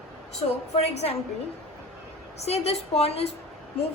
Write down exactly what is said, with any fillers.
So for example, say this pawn is moved